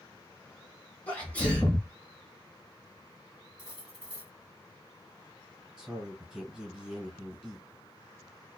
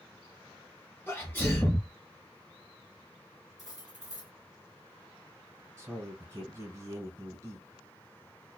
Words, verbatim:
Sorry, we can't give you anything to eat.